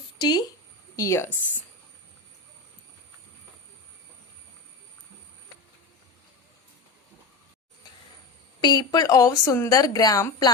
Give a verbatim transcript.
fifty years. People of Sundargram